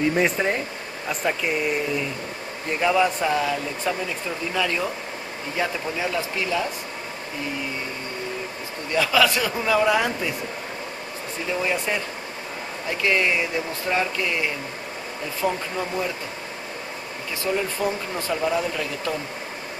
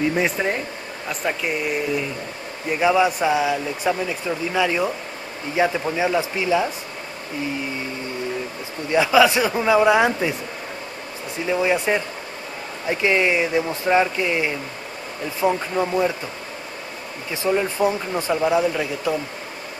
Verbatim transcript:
Bimestre hasta que llegabas al examen extraordinario y ya te ponías las pilas y estudiabas una hora antes. Pues así le voy a hacer. Hay que demostrar que el funk no ha muerto y que solo el funk nos salvará del reggaetón.